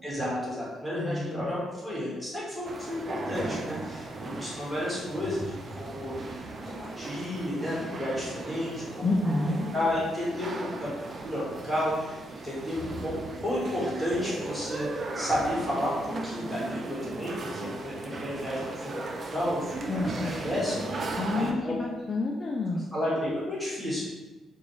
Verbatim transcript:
Exato, exato. Na verdade, o programa foi antes, né, que foi foi importante, né. Me ensinou várias coisas de como agir, né, num lugar diferente, como Uhum. comunicar, entender um pouco da cultura local, entender um pouco quão importante você saber falar um pouquinho da língua também, porque na minha viagem eu fui para Portugal, eu fui para a Grécia, Ai, que então bacana. falar grego é muito difícil.